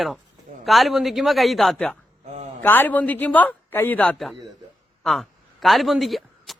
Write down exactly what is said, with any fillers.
കാല് പൊന്തിക്കുമ്പോ കൈ താത്തുക, കാല് പൊന്തിക്കുമ്പോ കൈ താത്തുക. ആ കാല് പൊന്തിക്ക